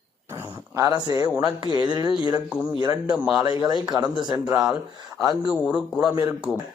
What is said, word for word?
அரசே, உனக்கு எதிரில் இருக்கும் இரண்டு மலைகளை கடந்து சென்றால் அங்கு ஒரு குளம் இருக்கும்.